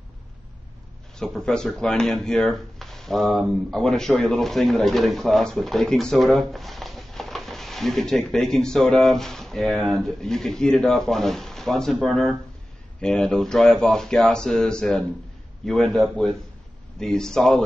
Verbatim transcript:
So Professor Kleinian here. Um, I want to show you a little thing that I did in class with baking soda. You can take baking soda and you can heat it up on a Bunsen burner and it'll drive off gases and you end up with these solids